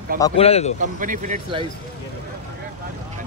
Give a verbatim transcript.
पाकुला दे दो। Company fitted slice.